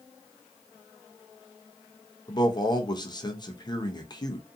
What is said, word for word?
Above all was the sense of hearing acute.